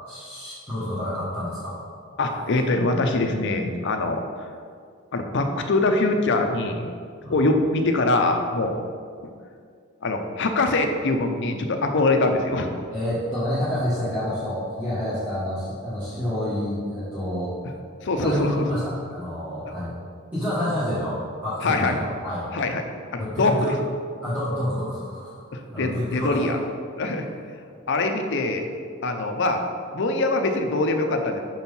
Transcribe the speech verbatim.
ノートとかで買ったんですか？あ、えっと、私ですね、あの、あのバックトゥーザフューチャーに、をよ見てから、もう、あの、博士っていうものにちょっと憧れたんですよ。えっと、何博士でしたか、あの人、ひげ生やした、あの、あの白い、えっと、そうそうそうそう。あの、はい。一番最初ですよ。はいはい。はいはい。あの、ドックです。あ、ドック、ドック、ドック。デロリアン。あれ見て、あの、まあ、分野は別にどうでもよかったんです。